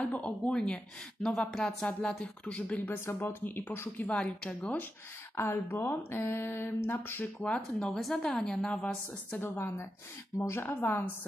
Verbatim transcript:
albo ogólnie nowa praca dla tych, którzy byli bezrobotni i poszukiwali czegoś, albo e, na przykład nowe zadania na Was scedowane, może awanse,